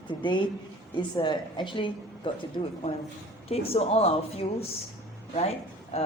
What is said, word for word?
Today is uh, actually got to do with oil. Okay, so all our fuels, right?